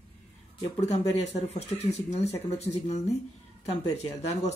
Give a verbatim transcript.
ఎప్పుడు కంపేర్ చేస్తారు? ఫస్ట్ వచ్చిన సిగ్నల్ని సెకండ్ వచ్చిన సిగ్నల్ని కంపేర్ చేయాలి. దానికోసం